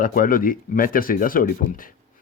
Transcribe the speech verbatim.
da quello di mettersi da soli i punti.